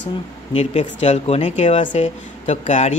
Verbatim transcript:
निरपेक्ष चल कोने कहेवाशे तो कार्य